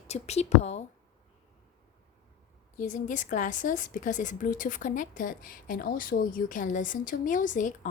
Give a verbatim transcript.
to people using these glasses because it's Bluetooth connected, and also you can listen to music